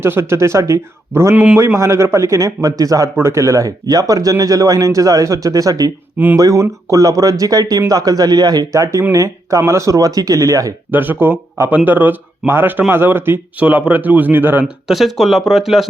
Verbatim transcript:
स्वच्छतेसाठी बृहन्मुंबई महानगरपालिकेने मदतीचा हात पुढे केलेला आहे। या पर्जन्य जलवाहिन्यांचे जाळे स्वच्छतेसाठी मुंबईहून कोल्हापुरात जी काही टीम दाखल झालेली आहे त्या टीमने कामाला सुरुवात ही केलेली आहे। दर्शको, आपण दररोज महाराष्ट्र माझावरती सोलापुरातील उजनी धरण तसेच कोल्हापुरातील